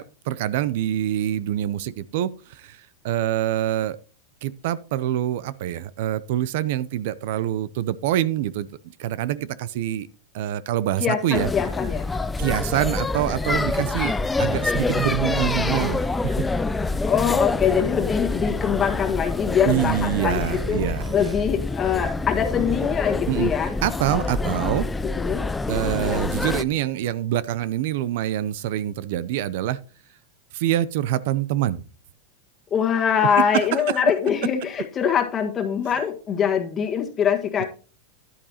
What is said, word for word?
Terkadang di dunia musik itu, eee, kita perlu apa ya, eee, tulisan yang tidak terlalu to the point gitu. Kadang-kadang kita kasih, eee, kalau bahasaku ya, Hiasan-hiasan ya? kiasan atau atau dikasih agak sedikit berbumbu-bumbu. Oh oke, jadi lebih dikembangkan lagi biar bahasa Iya itu iya. lebih, eee, ada seninya gitu ya? Atau atau, eee, jujur ini yang yang belakangan ini lumayan sering terjadi adalah via curhatan teman. Wah, ini menarik nih, curhatan teman jadi inspirasi Kak